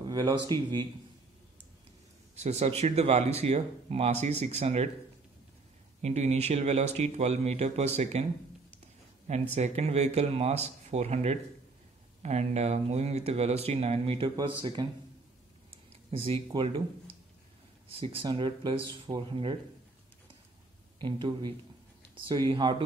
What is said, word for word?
velocity v. So substitute the values here. Mass is six hundred into initial velocity twelve meter per second and second vehicle mass four hundred and uh, moving with the velocity nine meter per second is equal to six hundred plus four hundred into v. So you have to